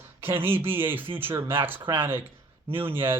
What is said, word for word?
Can he be a future Max Kranick, Nunez,